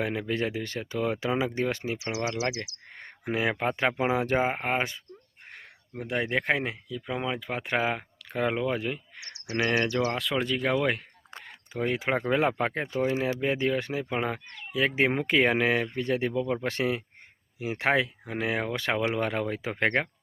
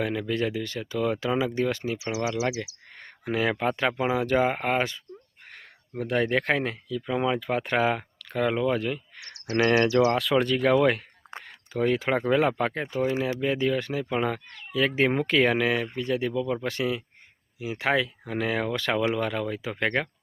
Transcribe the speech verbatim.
અને બીજા દિવસે તો ત્રણેક દિવસની પણ વાર લાગે અને પાથરા પણ જો આ બધા દેખાય ને એ પ્રમાણે જ પાથરા કરેલ હોવા જોઈએ અને જો આસોળ જીગા હોય તો એ થોડાક વહેલા પાકે તો એને બે દિવસ નહીં પણ એક દી મૂકી અને બીજા દી બપોર પછી થાય અને ઓછા વલવારા હોય તો ભેગા